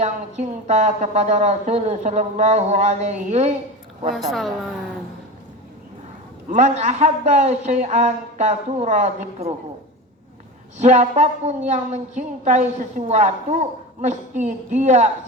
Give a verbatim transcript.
yang cinta kepada Rasul sallallahu alaihi wasallam. Man ahabba syai'an kathura dzikruhu. Siapapun yang mencintai sesuatu, mesti dia